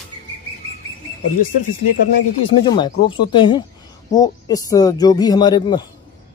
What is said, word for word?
और ये सिर्फ इसलिए करना है क्योंकि इसमें जो माइक्रोब्स होते हैं वो इस जो भी हमारे